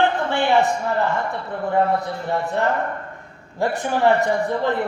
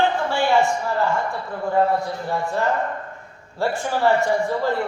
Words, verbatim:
असणारा हात प्रभू रामचंद्राचा लक्ष्मणाच्या जवळ